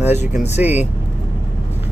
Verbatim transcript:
As you can see,